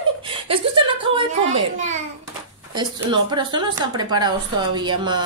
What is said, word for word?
Es que usted no acaba de comer. Esto, no, pero esto no están preparados todavía, ma.